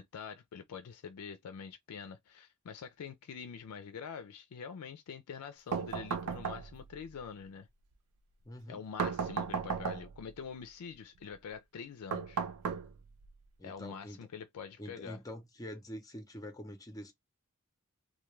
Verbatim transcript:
Humanitário, ele pode receber também de pena. Mas só que tem crimes mais graves que realmente tem internação dele ali por no máximo três anos, né? É o Uhum. máximo que ele pode pegar ali. Cometer um homicídio, ele vai pegar três anos. É o Então, máximo ent- que ele pode ent- pegar. então quer dizer que se ele tiver cometido esse